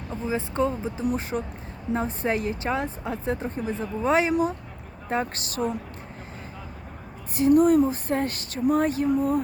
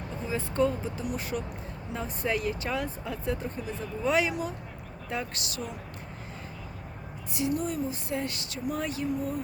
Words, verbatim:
обов'язково, бо тому що на все є час, а це трохи ми забуваємо. Так що цінуємо все, що маємо.